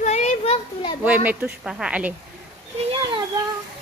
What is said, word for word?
Je vais aller voir tout là-bas. Ouais, mais touche pas. Allez. Je viens là-bas.